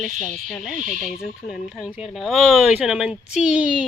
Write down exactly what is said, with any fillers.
लेस्रा बासो नालाय ओमफ्राय दायो जों फुनानै थांसै आरो ना ओइ सनामानसि